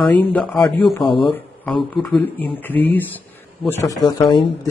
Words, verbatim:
time the audio power output will increase. Most of the time